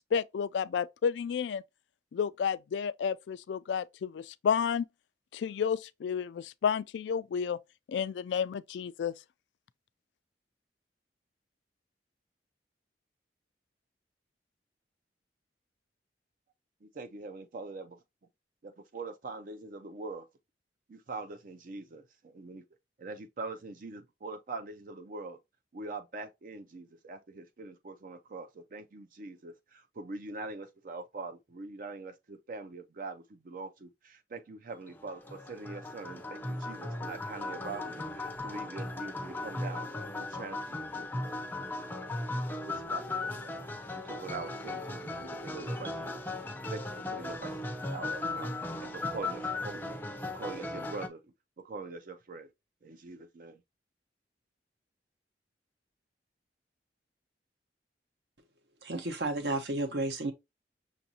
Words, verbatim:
respect, Lord God, by putting in, Lord God, their efforts, Lord God, to respond to your spirit, respond to your will in the name of Jesus. We thank you, Heavenly Father, that before, that before the foundations of the world, you found us in Jesus. And, when you, and as you found us in Jesus before the foundations of the world, we are back in Jesus after his finished works on the cross. So thank you, Jesus, for reuniting us with our Father, for reuniting us to the family of God, which we belong to. Thank you, Heavenly Father, for sending your Son. And thank you, Jesus, for not counting it robbery to leave your Jesus to come down and transform this body with our sins. Thank you for calling us your brother, for calling us your friend. In Jesus' name. Thank you, Father God, for your grace and